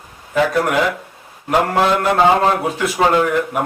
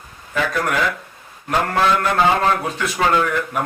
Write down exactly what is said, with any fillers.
ಯಾಕಂದ್ರೆ ನಮ್ಮನ್ನ ನಾವ ಗುರುತಿಸ್ಕೊಳ್ಳೋದು ನಮ್ಮ